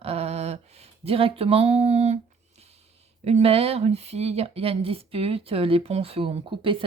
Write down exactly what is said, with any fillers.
euh, directement une mère, une fille, il y a une dispute, les ponts sont coupés.